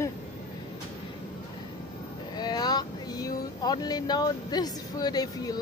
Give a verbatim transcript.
Yeah, you only know this food if you